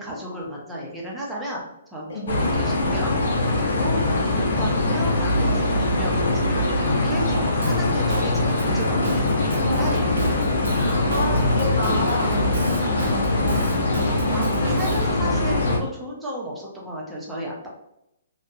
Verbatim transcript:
가족을 먼저 얘기를 하자면 저 부모님 계시고요. 그리고 오빠고요, 나머지 두 명은 제가 이렇게 저 사 남매 중에 제일 동생이고 딸이에요. 네. 근데 살면서 사실 별로 좋은 점은 없었던 것 같아요, 저희 아빠.